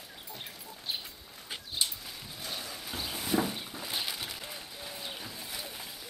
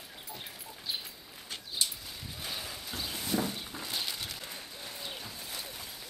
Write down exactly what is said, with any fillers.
(no speech)